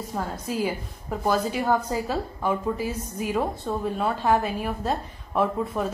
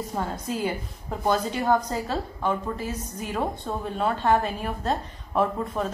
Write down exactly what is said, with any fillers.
this manner. See here, for positive half cycle output is zero, so will not have any of the output for the